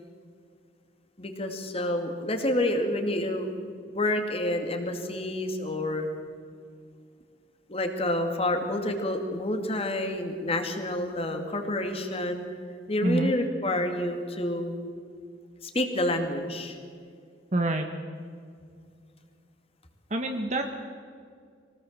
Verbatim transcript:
Because so let's say when you, when you work in embassies or like uh, for multi multinational uh, corporation, they really Mhm. require you to speak the language. Right. I mean that